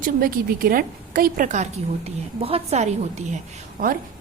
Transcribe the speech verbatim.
चुंबकीय विकिरण कई प्रकार की होती है, बहुत सारी होती है और